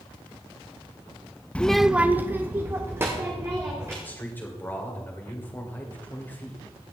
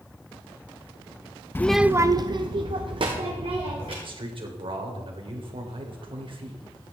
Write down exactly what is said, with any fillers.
No one, because people don't know. The streets are broad and of a uniform height of twenty feet.